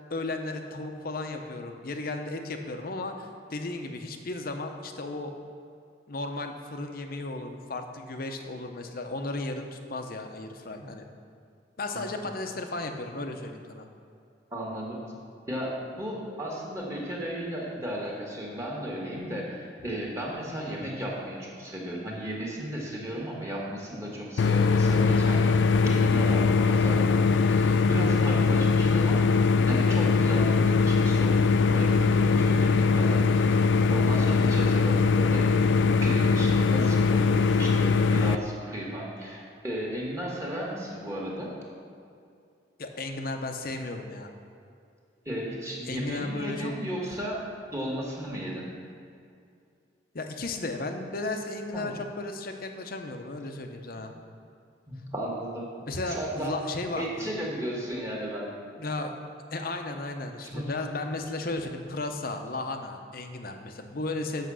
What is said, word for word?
öğlenleri tavuk falan yapıyorum. Yeri geldiğinde et yapıyorum ama dediğin gibi hiçbir zaman işte o normal fırın yemeği olur, farklı güveç olur mesela. Onların yerini tutmaz ya airfryer hani. Ben sadece patatesleri falan yapıyorum öyle söyleyeyim sana. Anladım. Ya bu aslında bekar evliyle de alakası yok. Ben de öyleyim de e, ben mesela yemek yapmayı çok seviyorum. Hani yemesini de seviyorum ama yapmasını da çok seviyorum. Mesela geçen eşimle beraber biraz tartışmıştık ama hani çok güzel bir şey sordum. Böyle günlük falan. Ondan sonra şey söyledim böyle pirinç nasıl olur işte biraz kıyma. E, enginar sever misin bu arada? Ya enginar ben sevmiyorum ya. E, hiç yemeğini Enginar mi böyle çok. yedin yoksa dolmasını mı yedin? Ya ikisi de. Ben nedense enginara çok böyle sıcak yaklaşamıyorum. Öyle söyleyeyim sana. Anladım. Mesela Sen la- daha şey var. etçil yapıyorsun yani ben. Ya e, aynen aynen işte. Biraz ben mesela şöyle söyleyeyim. Pırasa, lahana, enginar. Mesela bu böyle sev